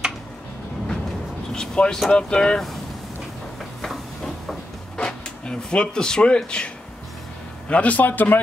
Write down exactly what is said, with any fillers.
So just place it up there and flip the switch. And I just like to make